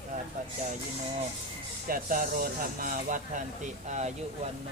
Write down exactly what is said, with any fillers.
ปัจจายโนจัตตารโอธรรมาวัฏฏันติอายุวันโน